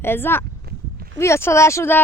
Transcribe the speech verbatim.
Esa. Io sto da